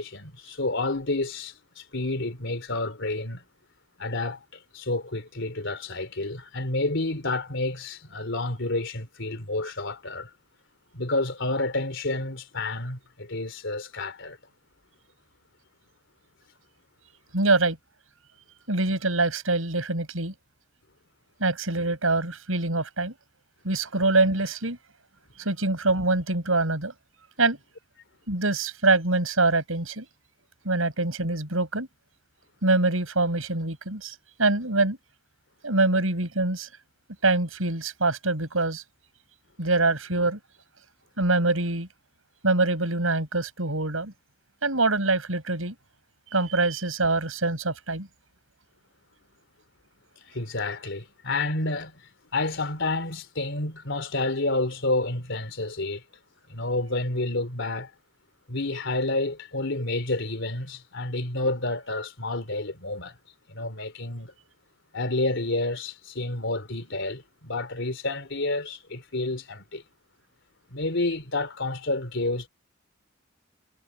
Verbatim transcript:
So all this speed, it makes our brain adapt so quickly to that cycle, and maybe that makes a long duration feel more shorter because our attention span, it is uh, scattered. You're right. Digital lifestyle definitely accelerate our feeling of time. We scroll endlessly, switching from one thing to another, and this fragments our attention. When attention is broken, memory formation weakens, and when memory weakens, time feels faster because there are fewer memory memorable you know, anchors to hold on. And modern life literally comprises our sense of time. Exactly. And uh, I sometimes think nostalgia also influences it. You know, when we look back, we highlight only major events and ignore that uh, small daily moments, you know, making earlier years seem more detailed, but recent years, it feels empty. Maybe that construct gives